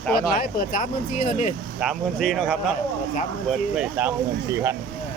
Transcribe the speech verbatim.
เปิดหลายเปิดสามหมื่นสี่เท่านี้สามหมื่นสี่เนาะครับเนาะเปิดไว้สามหมื่นสี่พัน